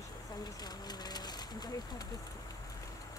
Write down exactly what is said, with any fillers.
So I'm just wondering, enjoy your biscuit.